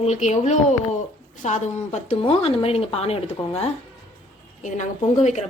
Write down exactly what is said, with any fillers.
உங்களுக்கு எவ்வளோ சாதம் பத்துமோ அந்த மாதிரி நீங்கள் பானை எடுத்துக்கோங்க. இது நாங்கள் பொங்க வைக்கிற